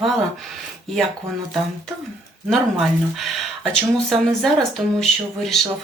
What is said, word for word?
як воно там, то нормально. А чому саме зараз? Тому що вирішила